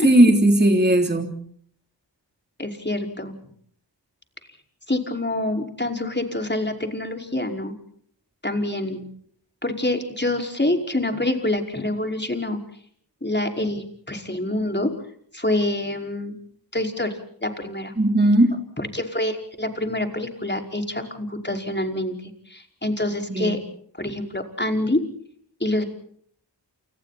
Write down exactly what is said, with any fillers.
Sí, sí, sí, eso. Es cierto. Sí, como tan sujetos a la tecnología, ¿no? También, porque yo sé que una película que revolucionó la, el, pues el mundo fue mm, Toy Story, la primera, Ujú. porque fue la primera película hecha computacionalmente. Entonces que, Sí. por ejemplo, Andy y los